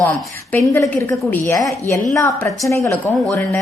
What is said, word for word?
பெண்களுக்கு இருக்கக்கூடிய எல்லா பிரச்சனைகளுக்கும் ஒரு